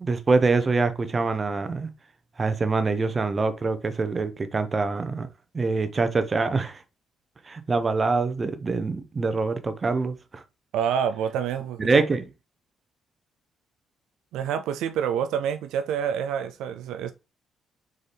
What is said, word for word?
Después de eso ya escuchaban a, a ese man de Joseon Locke, creo que es el, el que canta eh, Cha Cha Cha, las baladas de, de, de Roberto Carlos. Ah, vos también Diré escuchaste. que Ajá, pues sí, pero vos también escuchaste esa, esa, esa- es-